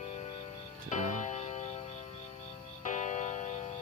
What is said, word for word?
Ciao.